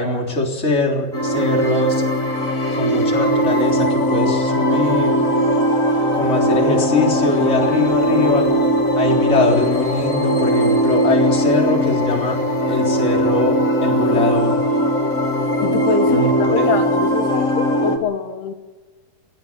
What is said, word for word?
Hay muchos cer cerros con mucha naturaleza que puedes subir, como hacer ejercicio, y arriba, arriba hay miradores muy lindos. Por ejemplo, hay un cerro que se llama el Cerro El Volador. ¿Y tú puedes subir caminando?